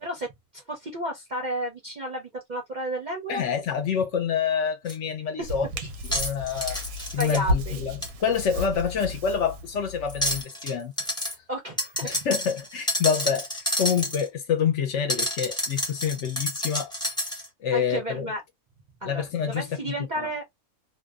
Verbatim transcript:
Però se fossi tu a stare vicino all'habitat naturale dell'emule... Eh, esatto, vivo con, con i miei animali esotici. in una, in una quello se, vabbè, facciamo così, quello va solo se va bene l'investimento. Ok. Vabbè, comunque è stato un piacere perché la discussione è bellissima. Anche per me. Allora, la persona giusta dovessi diventare...